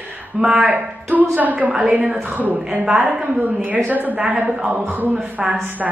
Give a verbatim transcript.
Maar toen zag ik hem alleen in het groen. En waar ik hem wil neerzetten, daar heb ik al een groene vaas staan.